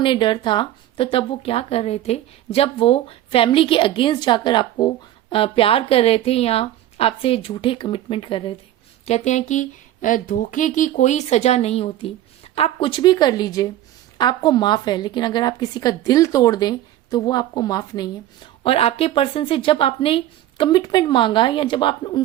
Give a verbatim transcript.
उन्हें डर था तो तब वो क्या कर रहे थे, जब वो फैमिली के अगेंस्ट जाकर आपको प्यार कर रहे थे या आपसे झूठे कमिटमेंट कर रहे थे। कहते हैं कि धोखे की कोई सजा नहीं होती, आप कुछ भी कर लीजिए आपको माफ है, लेकिन अगर आप किसी का दिल तोड़ दें तो वो आपको माफ नहीं है। और आपके पर्सन से जब आपने कमिटमेंट मांगा या जब आप